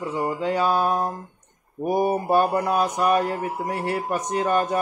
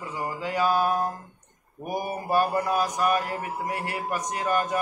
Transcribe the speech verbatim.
प्रचोदयाम्। ओम बाबनासाय विद्महे पश्यराजा